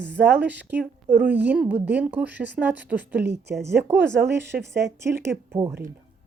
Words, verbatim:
залишків руїн будинку шістнадцятого століття, з якого залишився тільки погріб.